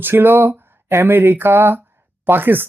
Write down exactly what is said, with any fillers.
ছিল আমেরিকা, পাকিস্তান।